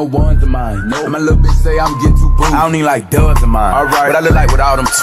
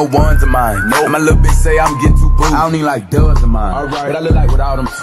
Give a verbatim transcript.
Ones of mine. Nope. My little bitch say I'm getting too booed. I don't even like dubs of mine. Alright, but I look like with all them